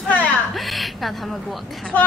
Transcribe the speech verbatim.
对啊，让他们给我看。